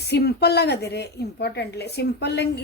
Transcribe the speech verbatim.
simple ಆಗಿ ಅದಿರಿ, importantly simple